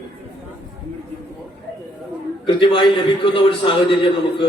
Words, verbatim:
കൃത്യമായി ലഭിക്കുന്ന ഒരു സാഹചര്യം നമുക്ക്